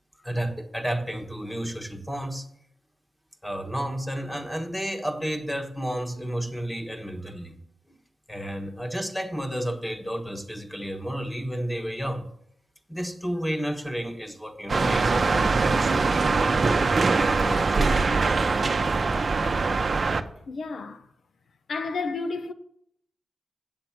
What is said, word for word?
adapt, adapting to new social forms, uh, norms, and, and, and they update their moms emotionally and mentally. And uh, just like mothers update daughters physically and morally when they were young, this two-way nurturing is what you know makes a Yeah, another beautiful